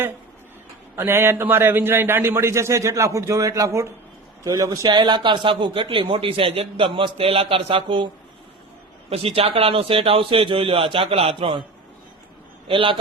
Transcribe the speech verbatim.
અને અહીંયા તમારે વિંજરાની દાંડી મળી જશે, જેટલા ફૂટ જોવે એટલા ફૂટ જોઈ લો. પછી આ એલાકાર સાખું કેટલી મોટી સાઈઝ, એકદમ મસ્ત એલાકાર સાખું. પછી ચાકડાનો સેટ આવશે, જોઈ લો આ ચાકડા ત્રણ એલાકાર